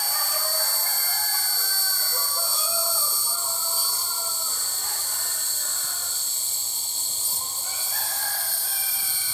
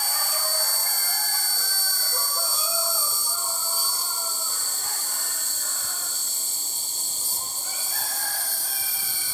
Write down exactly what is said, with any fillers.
(no speech)